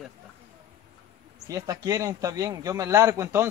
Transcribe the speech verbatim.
Ya está. Si esta quieren, está bien. Yo me largo entonces.